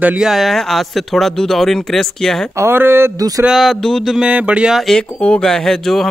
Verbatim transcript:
दलिया आया है, आज से थोड़ा दूध और इंक्रीज किया है। और दूसरा दूध में बढ़िया एक ओ गाय है जो